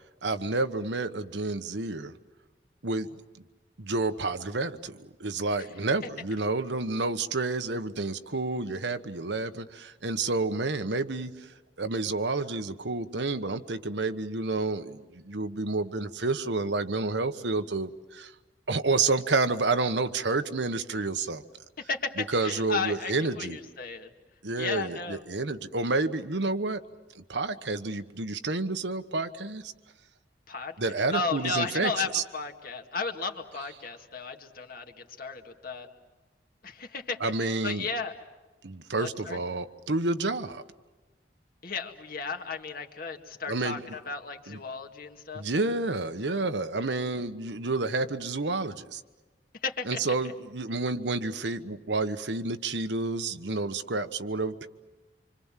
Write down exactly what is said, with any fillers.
I've never met a Gen Zer with your positive attitude. It's like never, you know, no, no stress, everything's cool, you're happy, you're laughing. And so, man, maybe, I mean, zoology is a cool thing, but I'm thinking maybe, you know, you would be more beneficial in like mental health field to, or some kind of, I don't know, church ministry or something because your, I your I get what you're energy, saying. yeah, Yeah, your, your no. energy, or maybe, you know what? Podcast, do you, do you stream yourself podcast? That Podcast. Oh attitude no, is I don't have a infectious. podcast. I would love a podcast though. I just don't know how to get started with that. I But mean, yeah. What, first of sorry? all, through your job. Yeah, yeah. I mean, I could I start talking mean, about like zoology and stuff. yeah, yeah. I mean, you- you're the happy zoologist. And so you, when when you feed while you're feeding the cheetahs, you know, the scraps or whatever